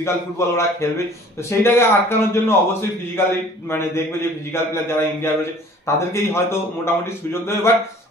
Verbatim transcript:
Physical football ওরা খেলবে, তো সেইটাকে আটকানোর জন্য অবশ্যই ফিজিক্যালি মানে দেখবে যে ফিজিক্যাল প্লেয়ার যারা ইন্ডিয়া রয়েছে তাদেরকেই হয়তো মোটামুটি সুযোগ দেবে। বাট